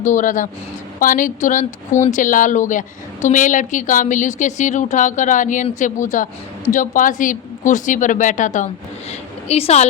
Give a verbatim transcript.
दो रहा था, पानी तुरंत खून से लाल हो गया। तुम्हें लड़की कहाँ मिली? उसके सिर उठाकर आर्यन से पूछा, जो पास ही कुर्सी पर बैठा था। इस हाल